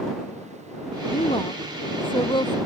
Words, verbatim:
Meanwhile, several